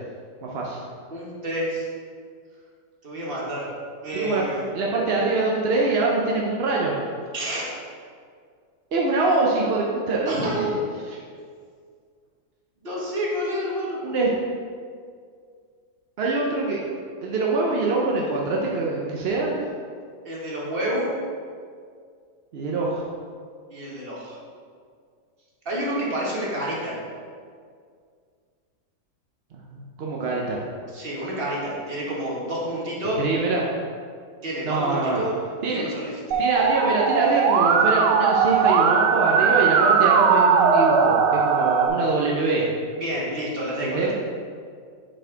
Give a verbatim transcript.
Más fácil. Un tres. Tuvimos que matar. Tuvimos la, Eh, la parte de arriba de un tres y abajo tiene como un rayo. Es una hoz, hijo de puta. No sé cuál es, hermano. Un E. Hay otro que. El de los huevos y el ojo, ¿le encontraste que, que sea? El de los huevos. Y el ojo. Y el del ojo. Hay uno que parece una carita. ¿Cómo carita? Sí, una carita. Tiene como dos puntitos. Escríbela. Tiene no, dos puntitos. No. Tiene, tiene arriba, mira, tiene arriba como si fuera una ceja y un ojo arriba y la parte de abajo es un dibujo. Es como una W. Bien, listo, la tengo. ¿Eh?